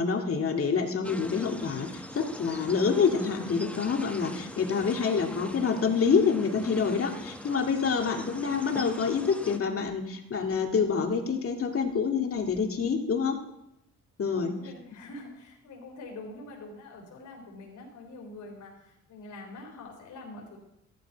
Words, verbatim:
Nó phải để lại cho mình một cái hậu quả rất là lớn ấy, chẳng hạn thì lúc đó gọi là người ta mới hay là có cái đòn tâm lý thì người ta thay đổi đó. Nhưng mà bây giờ bạn cũng đang bắt đầu có ý thức để mà bạn bạn từ bỏ cái cái cái thói quen cũ như thế này rồi đấy Chí, đúng không? Rồi. Mình mình cũng thấy đúng, nhưng mà đúng là ở chỗ làm của mình á, có nhiều người mà mình làm á, họ sẽ làm mọi thứ